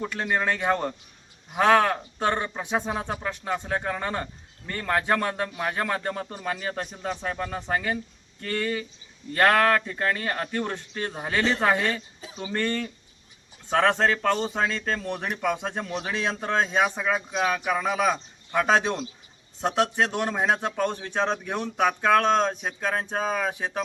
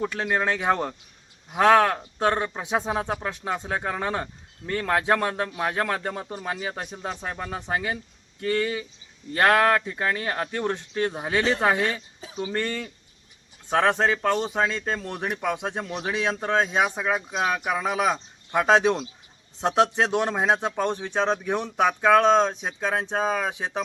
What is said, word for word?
कुठले निर्णय घ्यावं हा तर प्रशासनाचा प्रश्न असल्या कारणानं मी माझ्या माध्यम माझ्या माध्यमातून माननीय तहसीलदार साहेबांना सांगेन की या ठिकाणी अतिवृष्टी झालेलीच आहे. तुम्ही सरासरी पाऊस आणि ते मोजणी पावसाचे मोजणी यंत्र ह्या सगळ्या कारणाला फाटा देऊन सततचे दोन महिन्याचा पाऊस विचारात घेऊन तात्काळ शेतकऱ्यांच्या शेता